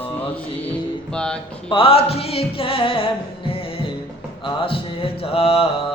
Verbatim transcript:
পাখি পাখি কেমনে আসে যায়।